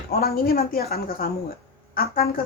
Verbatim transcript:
orang ini nanti akan ke kamu nggak? Akan ke